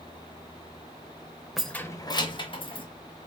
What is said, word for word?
(no speech)